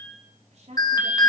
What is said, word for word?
Chaque